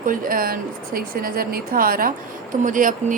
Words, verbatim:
बिल्कुल सही से नज़र नहीं था आ रहा, तो मुझे अपनी